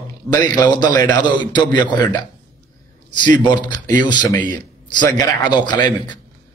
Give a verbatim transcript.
dariiq la wada la yiraahdo Ethiopia ku xidha seaboardka ay u sameeyeen sida garaacado kale imika